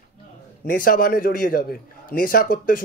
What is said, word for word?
নেশা ভানে জড়িয়ে যাবে, নেশা করতে